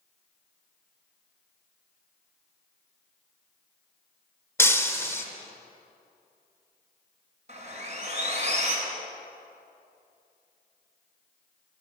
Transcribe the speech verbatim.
(no speech)